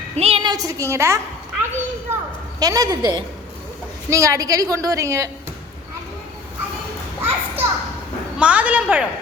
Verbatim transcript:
நீ என்ன வச்சுருக்கீங்கடா? என்னது இது? நீங்கள் அடிக்கடி கொண்டு வரீங்க. மாதுளம்பழம்.